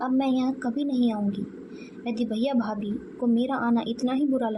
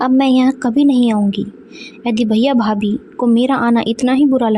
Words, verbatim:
अब मैं यहाँ कभी नहीं आऊँगी। यदि भैया भाभी को मेरा आना इतना ही बुरा